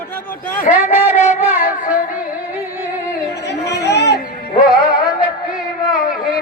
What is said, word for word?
मेरे बांसुरी वो लकी मोही